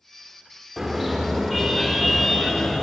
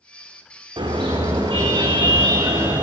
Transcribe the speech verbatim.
(no speech)